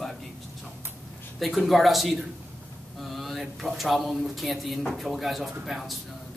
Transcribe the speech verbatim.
five games. So they couldn't guard us either. Uh, they had trouble with Canty and a couple guys off the bounce. Uh,